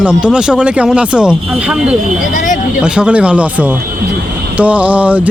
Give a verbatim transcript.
তোমরা সকলে কেমন আছো? আলহামদুলিল্লাহ সকলেই ভালো আছো। তো